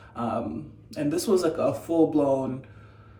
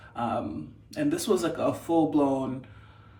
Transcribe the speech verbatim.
Um, and this was like a full-blown